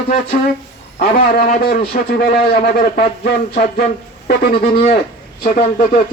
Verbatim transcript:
আবার আমাদের সচিবালয় আমাদের পাঁচজন সাতজন প্রতিনিধি নিয়ে সেখান থেকে